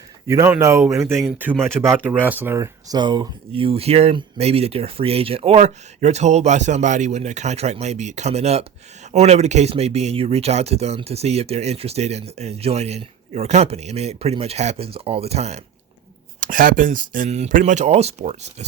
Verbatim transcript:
You don't know anything too much about the wrestler, so you hear maybe that they're a free agent, or you're told by somebody when their contract might be coming up, or whatever the case may be, and you reach out to them to see if they're interested in, in joining your company. I mean, it pretty much happens all the time. It happens in pretty much all sports.